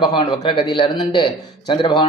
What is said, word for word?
பகவான் வக்ரகதியில் இருந்துட்டு சந்திர பகவான்